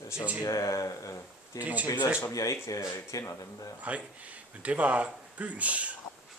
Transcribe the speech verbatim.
som jeg, øh, det er det nogle billeder, som jeg ikke øh, kender dem der. Nej, men det var byens